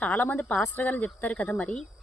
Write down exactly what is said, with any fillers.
చాలామంది పాస్టర్ గారు చెప్తారు కదా, మరి